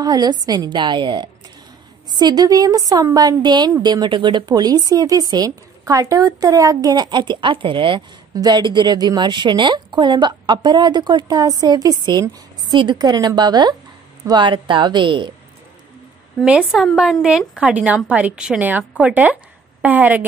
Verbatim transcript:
පහළොස් වෙනිදාය. සිදුවීම සම්බන්ධයෙන් දෙමටගොඩ පොලිසිය විසින් කටඋත්තරයක් ගෙන ඇති අතර වැඩිදුර විමර්ශන කොළඹ අපරාධ කොට්ටාසය විසින් සිදු කරන බව වාර්තා වේ. මේ සම්බන්ධයෙන් කඩිනම් පරීක්ෂණයක් කොට පැහැර